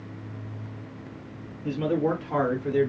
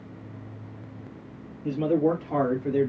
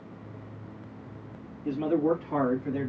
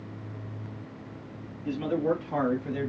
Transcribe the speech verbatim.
His mother worked hard for their